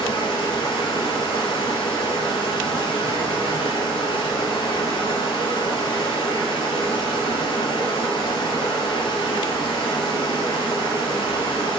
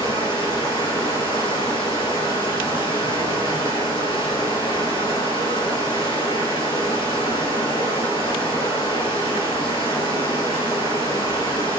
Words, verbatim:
(no speech)